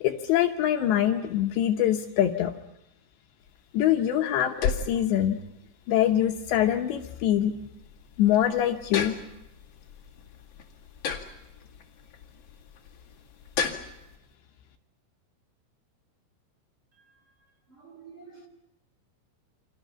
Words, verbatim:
It's like my mind breathes better. Do you have a season where you suddenly feel more like you?